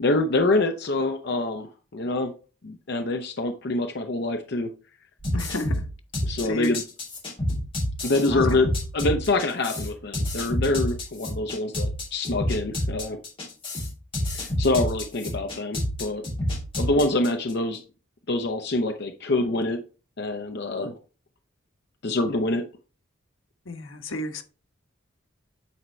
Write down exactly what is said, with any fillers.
They're they're in it, so, um, you know, and they've stomped pretty much my whole life, too. So they get, they deserve it. I mean, it's not going to happen with them. They're they're one of those ones that snuck in. Uh, so I don't really think about them. But of the ones I mentioned, those those all seem like they could win it and uh, deserve to win it. Yeah, so you're